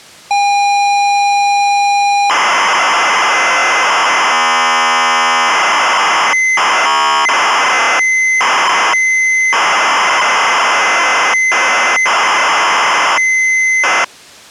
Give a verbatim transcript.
(no speech)